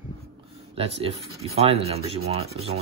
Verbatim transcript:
That's if you find the numbers you want. There's only